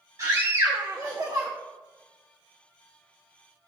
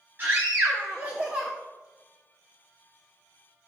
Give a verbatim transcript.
(no speech)